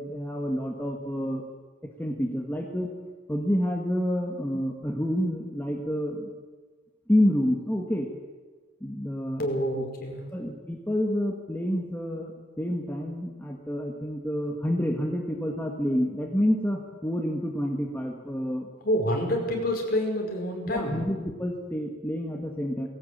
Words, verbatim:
they have a lot of uh, extent features like uh, P U B G has a, uh, a room like uh, team rooms. Okay, the Okay. people people uh, playing the same time at uh, I think uh, one hundred people are playing. That means uh, four into twenty-five. Uh, Oh, one hundred people's playing at the one yeah, time. one hundred people stay playing at the same time.